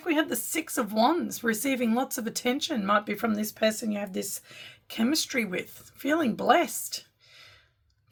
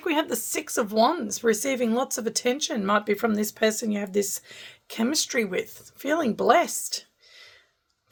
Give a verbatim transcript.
We have the Six of Wands, receiving lots of attention. Might be from this person you have this chemistry with. Feeling blessed.